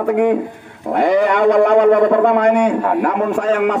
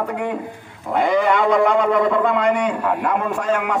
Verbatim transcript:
tinggi. Le awal-awal babak pertama ini, namun sayang masih